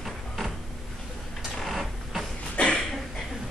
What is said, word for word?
(no speech)